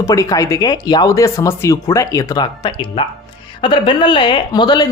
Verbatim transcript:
ತಿದ್ದುಪಡಿ ಕಾಯ್ದೆಗೆ ಯಾವುದೇ ಸಮಸ್ಯೆಯೂ ಕೂಡ ಎದುರಾಗ್ತಾ ಇಲ್ಲ. ಅದರ ಬೆನ್ನಲ್ಲೇ ಮೊದಲನೇ